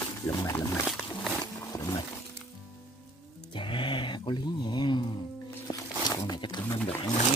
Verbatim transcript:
Lụm mày, lụm mày, lụm mày. Chà, có lý nha. Con này chắc cũng nên được ăn nha.